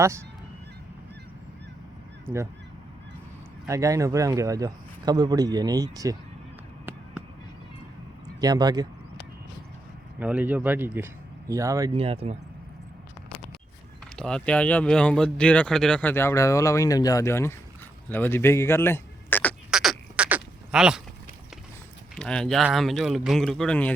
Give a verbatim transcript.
જો આ ગાયનો પ્રેમ કહેવાય. જો ખબર પડી ગઈ ને, ઈ જ છે. ક્યાં ભાગે ઓલી જો ભાગી ગઈ, એ આવે જ નહીં હાથમાં. તો અત્યારે જો બે હું બધી રખડતી રખડતી આપણે હવે ઓલા વહીને જવા દેવાની, એટલે બધી ભેગી કરી લે. હાલો અહીંયા જા અમે જો ઓલું ભૂંગરું પડે ને